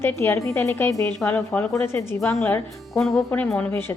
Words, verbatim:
TRP তালিকায় বেশ ভালো ফল করেছে জি বাংলার কোন গোপনে মন ভেসেছে।